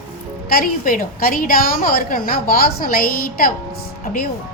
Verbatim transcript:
கருகி போயிடும். கருகிடாமல் வறுக்கணும்னா வாசம் லைட்டாக அப்படியே